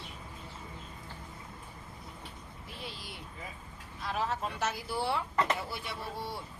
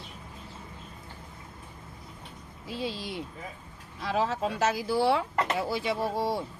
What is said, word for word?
Iya iya. Aroha kontak itu, ya oi coba ku.